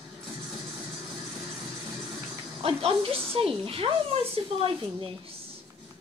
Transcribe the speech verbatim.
I, I'm just saying, how am I surviving this?